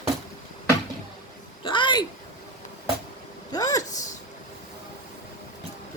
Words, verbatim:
Ay! Yes!